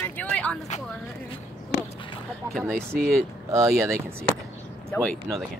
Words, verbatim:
Do it on the floor. Can they see it? Uh, yeah, they can see it. Nope. Wait, no, they can't.